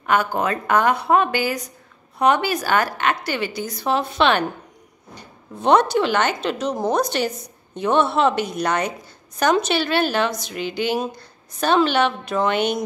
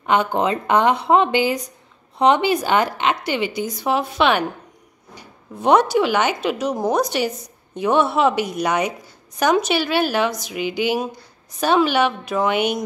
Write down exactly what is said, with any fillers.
are called our hobbies. Hobbies are activities for fun. What you like to do most is your hobby. Like some children loves reading, some love drawing,